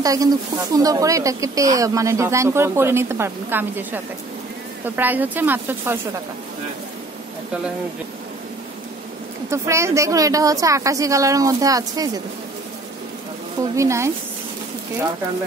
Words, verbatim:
তারা কিন্তু খুব সুন্দর করে এটাকে মানে ডিজাইন করে পরে নিতে পারবেন কামিজের সাথে। তো প্রাইস হচ্ছে মাত্র ছয়শো টাকা। তো ফ্রেন্ডস দেখুন এটা হচ্ছে আকাশি কালারের মধ্যে আছে, খুবই নাইস।